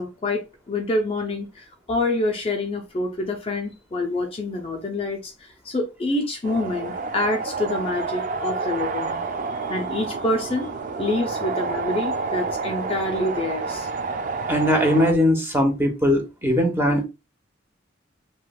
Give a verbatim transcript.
quiet winter morning, or you're sharing a float with a friend while watching the northern lights. So each moment adds to the magic of the return, and each person leaves with a memory that's entirely theirs. And I imagine some people even plan